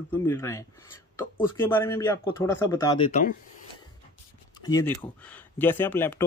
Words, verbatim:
को मिल रहे हैं। तो उसके बारे में भी आपको थोड़ा सा बता देता हूँ। ये देखो, जैसे आप लैपटॉप